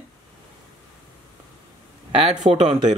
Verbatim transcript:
Add photo ಅಂತ ಇರುತ್ತೆ.